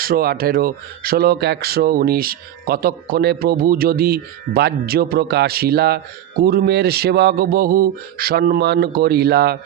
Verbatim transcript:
একশো আঠেরো শ্লোক একশো উনিশ। কতক্ষণে প্রভু যদি বাহ্য প্রকাশিলা, কুর্মের সেবক বহু সম্মান করিলা।